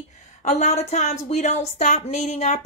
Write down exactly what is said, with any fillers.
A lot of times we don't stop needing our